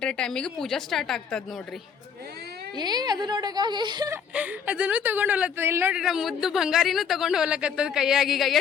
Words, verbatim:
ಟೈಮಿಗೆ ಪೂಜಾ ಸ್ಟಾರ್ಟ್ ಆಗ್ತದ ನೋಡ್ರಿ. ಏ ಅದು ನೋಡಕ್ಕಾಗೆ ಅದನ್ನು ತಗೊಂಡು ಹೋಗ್ಲತ್ತದ. ಇಲ್ಲಿ ನೋಡ್ರಿ ನಮ್ಮ ಮುದ್ದು ಬಂಗಾರಿನೂ ತಗೊಂಡು ಹೋಗ್ಲಕತ್ತದ ಕೈಯಾಗೀಗ.